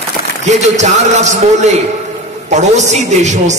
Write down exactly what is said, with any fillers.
ये जो चार लफ्ज बोले पड़ोसी देशों